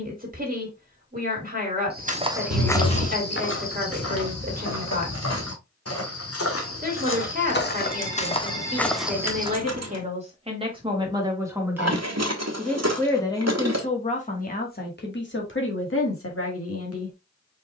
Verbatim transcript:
"It's a pity we aren't higher up," said Andrew, as the edge of the carpet grazed a chimney pot. "There's Mother's cab!" cried Andrew, as the Phoenix hit, and they lighted the candles, and next moment Mother was home again. "It is queer that anything so rough on the outside could be so pretty within," said Raggedy Andy.